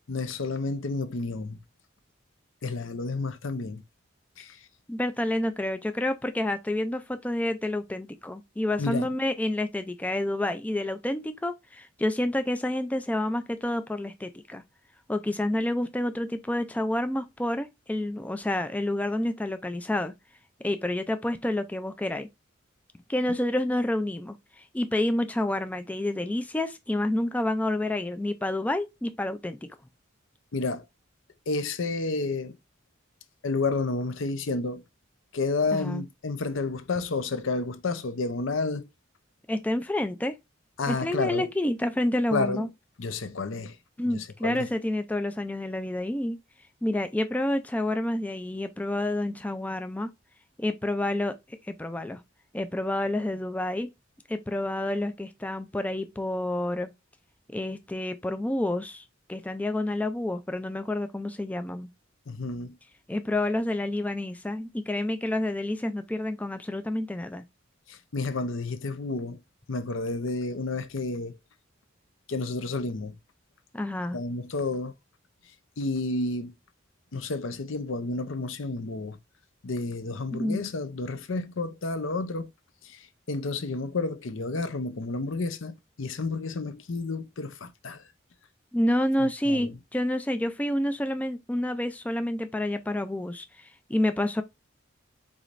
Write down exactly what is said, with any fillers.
No es solamente mi opinión, es la de los demás también. Bertale, no creo. Yo creo porque ajá, estoy viendo fotos de- del auténtico y Mira, basándome en la estética de Dubái y del auténtico, yo siento que esa gente se va más que todo por la estética. O quizás no le gusten otro tipo de shawarmas por el, o sea, el lugar donde está localizado. Ey, pero yo te apuesto lo que vos queráis. Que nosotros nos reunimos y pedimos shawarma de ahí de delicias y más nunca van a volver a ir ni para Dubái ni para el auténtico. mira, ese, el lugar donde vos me estás diciendo, queda Ajá. en, enfrente del Gustazo o cerca del Gustazo, diagonal. Está enfrente. Está Ah, en la, en la claro, esquinita frente a la bomba. claro, yo sé cuál es, Mm, yo sé cuál Claro, es. se tiene todos los años de la vida ahí. Mira, y he probado shawarmas de ahí, he probado Don Shawarma, he probado, he he probado, he probado los de Dubai, he probado los que están por ahí por, este, por Búhos, que están diagonal a Búhos, pero no me acuerdo cómo se llaman. Ujú. He probado los de la libanesa y créeme que los de Delicias no pierden con absolutamente nada. Mija, cuando dijiste búho, me acordé de una vez que, que nosotros salimos, Ajá. estábamos todos, y no sé, para ese tiempo había una promoción en búho de dos Ujú. hamburguesas, dos refrescos, tal, lo otro. Entonces yo me acuerdo que yo agarro, me como la hamburguesa y esa hamburguesa me quedó, pero fatal, No, no, fatal. sí, yo no sé, yo fui una solamente, una vez solamente para allá para bus y me pasó